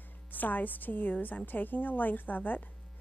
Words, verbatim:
size to use. I'm taking a length of it,